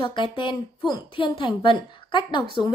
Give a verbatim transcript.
cho cái tên Phụng Thiên Thành Vận, cách đọc giống